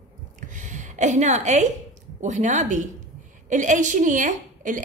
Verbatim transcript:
هنا A وهنا B. ال A شنو هي؟ ال